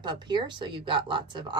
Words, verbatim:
up here. So you've got lots of